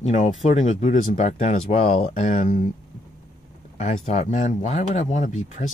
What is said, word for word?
you know, flirting with Buddhism back then as well, and I thought, man, why would I want to be president?